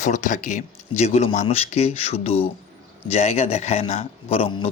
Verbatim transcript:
থাকে যেগুলো মানুষকে শুধু জায়গা দেখায় না বরং